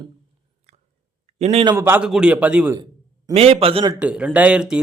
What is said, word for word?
இன்னைக்கு நம்ம பார்க்கக்கூடிய பதிவு மே பதினெட்டு ரெண்டாயிரத்தி